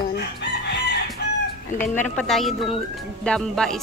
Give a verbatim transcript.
And then meron pa tayo dung damba